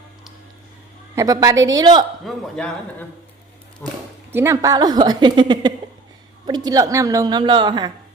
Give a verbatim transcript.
ให้ป้าป้าได้ดีลูกหมดยาแล้วนะกินน้ำเปล่าแล้วเหรอไม่ได้กินหลอกน้ำลงน้ำรอค่ะ